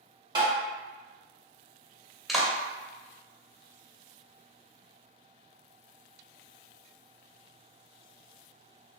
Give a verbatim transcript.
(no speech)